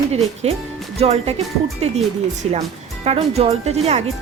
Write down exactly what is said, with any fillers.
minute রেখে জলটাকে ফুটতে দিয়ে দিয়েছিলাম, কারণ জলটা যদি আগের